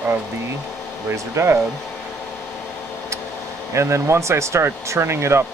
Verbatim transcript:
of the laser diode. And then once I start turning it up